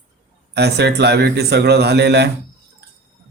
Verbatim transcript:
Asset liability सगळं झालेलं आहे.